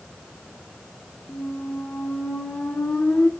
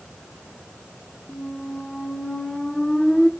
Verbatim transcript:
(no speech)